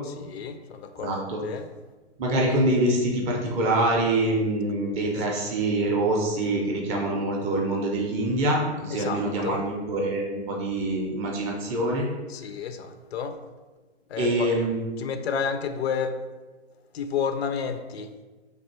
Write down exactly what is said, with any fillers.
Sì, sono d'accordo con Esatto. te. Magari con dei vestiti particolari, mhmm, dei tressi rossi che richiamano molto il mondo dell'India, così almeno diamo al Esatto, vincitore un po' di immaginazione. sì, esatto. E poi ci Ehm metterai anche due tipo ornamenti.